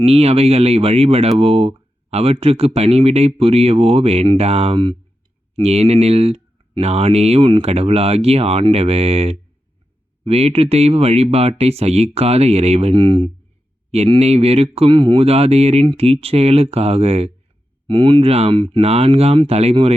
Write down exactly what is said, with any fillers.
நீ அவைகளை வழிபடவோ அவற்றுக்கு பணிவிடை புரியவோ வேண்டாம். ஏனெனில் நானே உன் கடவுளாகிய ஆண்டவர். வேற்று தெய்வ வழிபாட்டை சகிக்காத இறைவன் என்னை வெறுக்கும் மூதாதையரின் தீச்செயலுக்காக மூன்றாம் நான்காம் தலைமுறை